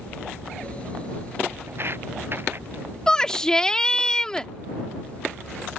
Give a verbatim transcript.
For shame!